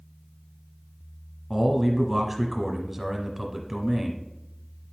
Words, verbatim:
All LibriVox recordings are in the public domain.